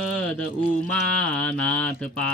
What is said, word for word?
उमानाथ पा